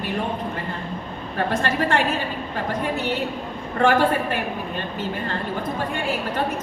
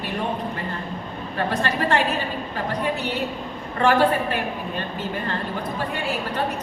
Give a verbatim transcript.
ในโลกถูกไหมคะแบบประชาธิปไตยนี่แบบประเทศนี้ร้อยเปอร์เซ็นต์เต็มอย่างเงี้ยมีไหมคะหรือว่าทุกประเทศเองมันก็มี